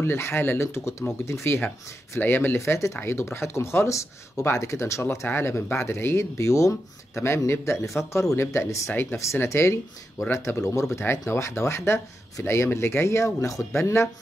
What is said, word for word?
كل الحالة اللي انتوا كنتوا موجودين فيها في الأيام اللي فاتت عيدوا براحتكم خالص، وبعد كده إن شاء الله تعالى من بعد العيد بيوم تمام نبدأ نفكر ونبدأ نستعيد نفسنا تاني ونرتب الأمور بتاعتنا واحدة واحدة في الأيام اللي جاية وناخد بالنا.